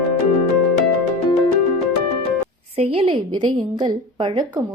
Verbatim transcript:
செயலை விதையுங்கள், பழக்கம்